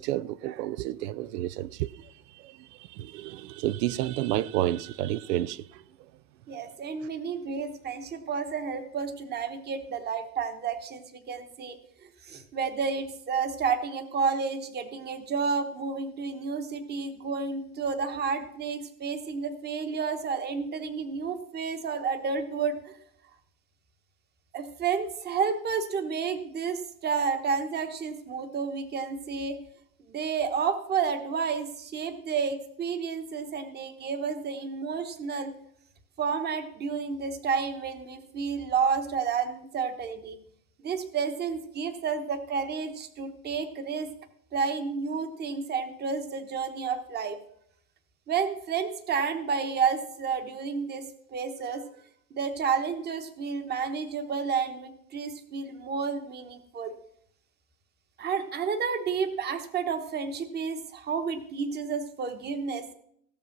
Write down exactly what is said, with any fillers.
your broken promises damage relationship. So these are the my points regarding friendship. Yes, in many ways, friendship also help us to navigate the life transactions. We can see whether it's uh, starting a college, getting a job, moving to a new city, going through the heartbreaks, facing the failures, or entering a new phase or adulthood. Friends help us to make this tra- transaction smoother. We can say they offer advice, shape their experiences, and they gave us the emotional format during this time when we feel lost or uncertainty. This presence gives us the courage to take risk, try new things, and trust the journey of life. When friends stand by us uh, during these phases, the challenges feel manageable and victories feel more meaningful. And another deep aspect of friendship is how it teaches us forgiveness.